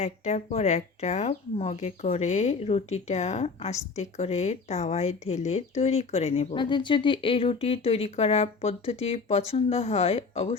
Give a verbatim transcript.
একটার পর একটা মগে করে রুটিটা আস্তে করে তাওয়ায় ঢেলে তৈরি করে নেব। আপনাদের যদি এই রুটি তৈরি করার পদ্ধতি পছন্দ হয় অবশ্যই